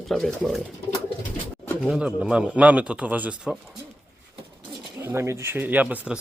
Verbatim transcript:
Prawie jak mały. No dobra, mamy, mamy to towarzystwo. Przynajmniej dzisiaj ja bez stresu.